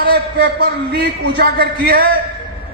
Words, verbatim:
paper leak उजागर किए